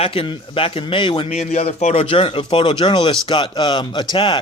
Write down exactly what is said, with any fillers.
back in back in May when me and the other photo photojournalists got um, attacked.